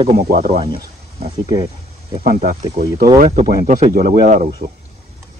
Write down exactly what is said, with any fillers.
como cuatro años. Así que es fantástico. Y todo esto, pues entonces yo le voy a dar uso.